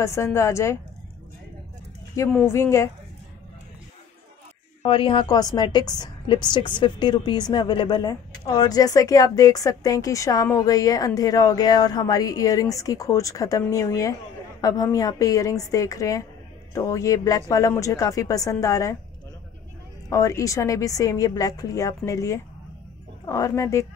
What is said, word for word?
पसंद आ जाए। ये मूविंग है और यहाँ कॉस्मेटिक्स लिपस्टिक्स फिफ्टी रुपीज़ में अवेलेबल है। और जैसा कि आप देख सकते हैं कि शाम हो गई है, अंधेरा हो गया है और हमारी इयररिंग्स की खोज ख़त्म नहीं हुई है। अब हम यहाँ पे इयररिंग्स देख रहे हैं, तो ये ब्लैक वाला मुझे काफ़ी पसंद आ रहा है और ईशा ने भी सेम ये ब्लैक लिया अपने लिए। और मैं देख